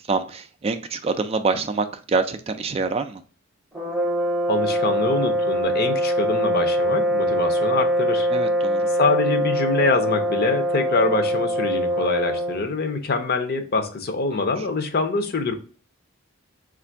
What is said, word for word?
Tamam. En küçük adımla başlamak gerçekten işe yarar mı? Alışkanlığı unuttuğunda en küçük adımla başlamak motivasyonu arttırır. Evet, doğru. Sadece bir cümle yazmak bile tekrar başlama sürecini kolaylaştırır ve mükemmelliyet baskısı olmadan alışkanlığı sürdürür.